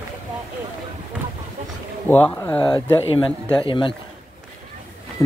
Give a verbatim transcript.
ودائما دائما